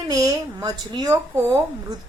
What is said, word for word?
ने मछलियों को मृत्यु